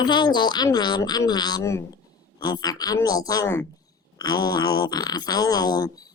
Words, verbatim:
Thế vậy anh Hèm, anh Hèm, sọc anh vậy chứ. Ừ, ừ, tại sao